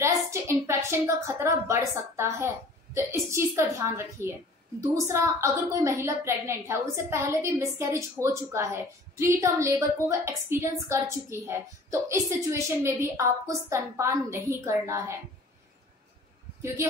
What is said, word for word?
Breast infection का खतरा बढ़ सकता है, तो इस चीज का ध्यान रखिए। दूसरा, अगर कोई महिला प्रेग्नेंट है, उसे पहले भी मिसकैरेज हो चुका है, प्री टर्म लेबर को वो एक्सपीरियंस कर चुकी है, तो इस सिचुएशन में भी आपको स्तनपान नहीं करना है, क्योंकि